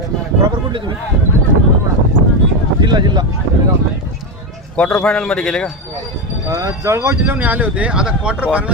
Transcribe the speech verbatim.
Proper कुठले तुम्ही? जिल्हा जिल्हा क्वार्टर फायनल मध्ये गेले का? जळगाव जिल्ह्याहून आले होते, आता क्वार्टर फायनल